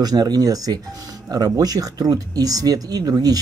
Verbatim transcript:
Организации рабочих, труд и свет и другие